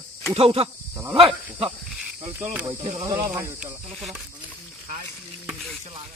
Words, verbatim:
उठा उठा चला रे उठा चलो चलो चलो भाई चलो चलो चलो खाए पीने में मिले चला